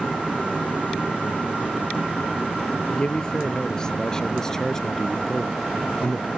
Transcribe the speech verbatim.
Give me fair notice that I shall discharge my duty fully, and the